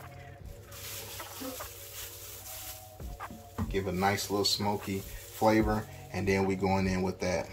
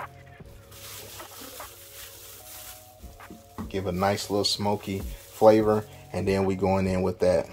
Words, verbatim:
Give a nice little smoky flavor. And then we going in with that